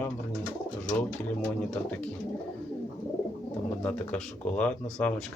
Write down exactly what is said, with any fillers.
Жовті лимонні там такі. Там одна така шоколадна самочка.